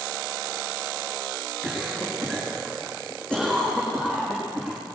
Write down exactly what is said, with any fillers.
(no speech)